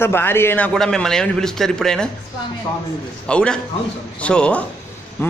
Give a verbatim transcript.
భార్య అయినా కూడా మిమ్మల్ని ఏమని పిలుస్తారు ఇప్పుడైనా? అవునా? సో